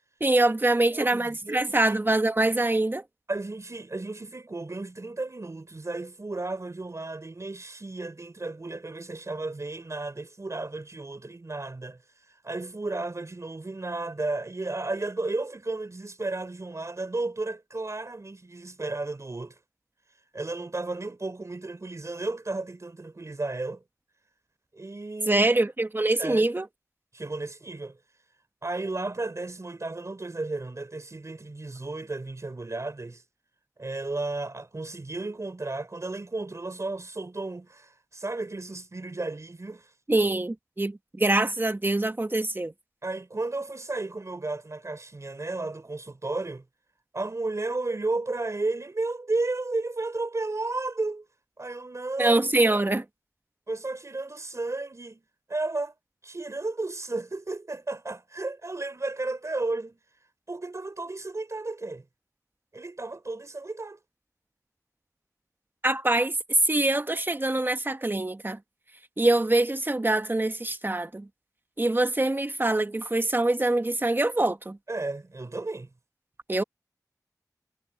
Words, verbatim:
Sim, obviamente era mais estressado, vaza mais ainda. A gente, a gente ficou bem uns trinta minutos, aí furava de um lado e mexia dentro da agulha para ver se achava veia e nada, e furava de outra e nada. Aí furava de novo e nada. E aí a do- eu ficando desesperado de um lado, a doutora claramente desesperada do outro. Ela não estava nem um pouco me tranquilizando, eu que estava tentando tranquilizar ela. E Sério, ficou nesse é, nível? chegou nesse nível. Aí lá pra décima oitava, eu não tô exagerando, deve ter sido entre dezoito a vinte agulhadas. Ela conseguiu encontrar. Quando ela encontrou, ela só soltou um, sabe aquele suspiro de alívio? Sim, e graças a Deus aconteceu. Aí quando eu fui sair com o meu gato na caixinha, né, lá do consultório, a mulher olhou pra ele, meu Deus, ele foi atropelado. Aí eu, Não, não, senhora. foi só tirando sangue. Ela, tirando sangue? Eu lembro da cara até hoje. Porque tava toda ensanguentada, Kelly. Ele tava todo ensanguentado. Rapaz, se eu tô chegando nessa clínica e eu vejo o seu gato nesse estado e você me fala que foi só um exame de sangue, eu volto. É, eu também. Eu